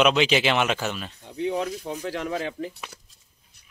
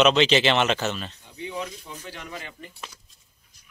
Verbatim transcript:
और भाई क्या क्या माल रखा तुमने? अभी और भी फॉर्म पे जानवर है अपने।